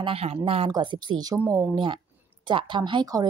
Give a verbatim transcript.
อาหารนานกว่าสิบสี่ชั่วโมงเนี่ยจะทำให้คอเล